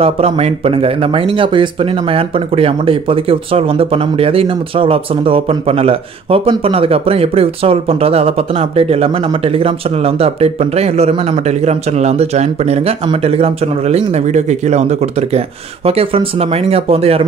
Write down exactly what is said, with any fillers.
ப்ராப்பராக மைன் பண்ணுங்கள். இந்த மைனிங் ஆப் யூஸ் பண்ணி நம்ம ஏர்ன் பண்ணக்கூடிய அமௌண்ட் இப்போதைக்கு வித்ட்ராவல் வந்து பண்ண முடியாது. இன்னும் வித்ட்ராவல் ஆப்ஷன் வந்து ஓப்பன் பண்ணலை. ஓப்பன் பண்ணதுக்கப்புறம் எப்படி வித்ட்ராவல் பண்ணுறது அதை பற்றின அப்டேட் எல்லாமே நம்ம டெலிகிராம் சேனலில் வந்து அப்டேட் பண்ணுறேன். எல்லோருமே நம்ம டெலிகிராம் சேனலில் வந்து ஜாயின் பண்ணிடுங்க. நம்ம டெலிகிராம் சேனலோட லிங்க் இந்த வீடியோக்கு கீழே வந்து கொடுத்துருக்கேன். ஓகே ஃப்ரெண்ட்ஸ், இந்த மைனிங் ஆப் வந்து யாருமே